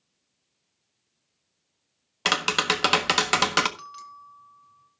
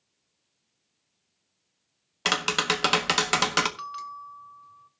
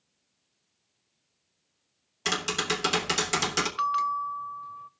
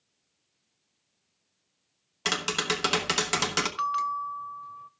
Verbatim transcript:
(no speech)